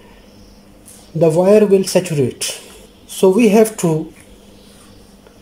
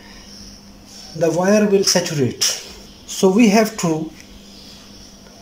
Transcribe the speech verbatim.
the wire will saturate. So we have to